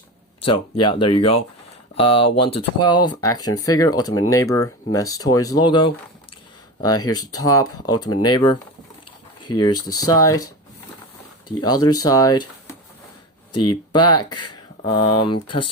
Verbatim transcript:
So yeah, there you go. Uh, one to twelve, action figure, Ultimate Neighbor, Mess Toys logo. Uh, here's the top, Ultimate Neighbor. Here's the side, the other side, the back, um, custom